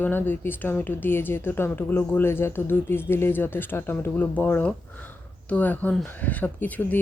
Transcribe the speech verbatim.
না দুই piece tomato দিয়ে, যেহেতু টমেটোগুলো গলে যায় তো দুই পিস দিলেই যথেষ্ট, আর টমেটোগুলো বড়। তো এখন সব কিছু দিয়ে